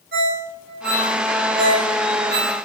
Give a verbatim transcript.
(no speech)